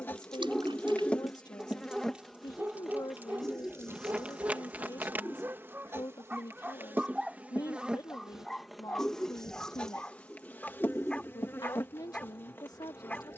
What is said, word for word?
explaining exactly what stressed them. Before we board losses in public transportations, both of many colors, meaning literally long, cool, cool, mentioning the subject of